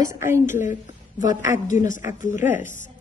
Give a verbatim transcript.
Is eintlik wat ek doen as ek wil rus.